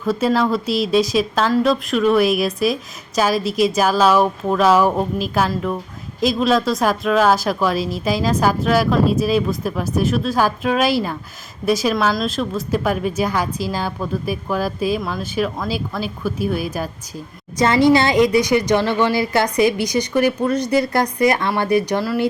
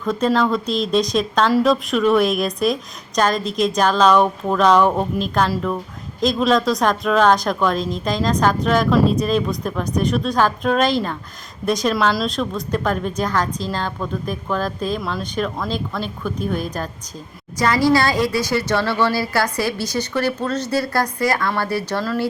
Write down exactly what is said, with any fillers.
হতে না হতেই দেশের তাণ্ডব শুরু হয়ে গেছে, চারিদিকে জ্বালাও পোড়াও অগ্নিকাণ্ড। এগুলা তো ছাত্ররা আশা করেনি, তাই না? ছাত্ররা এখন নিজেরাই বুঝতে পারছে, শুধু ছাত্ররাই না, দেশের মানুষও বুঝতে পারবে যে হাসিনা পদত্যাগ করাতে মানুষের অনেক অনেক ক্ষতি হয়ে যাচ্ছে। জানি না এ দেশের জনগণের কাছে, বিশেষ করে পুরুষদের কাছে আমাদের জননী